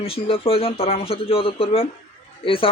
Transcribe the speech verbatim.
মেশিনগুলোর প্রয়োজন তারা আমার সাথে যোগাযোগ করবেন। এছাড়া